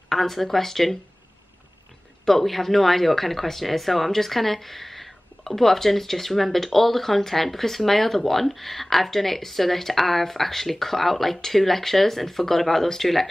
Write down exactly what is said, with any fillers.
answer the question, but we have no idea what kind of question it is. So I'm just kind of, what I've done is just remembered all the content, because for my other one I've done it so that I've actually cut out like two lectures and forgot about those two lectures.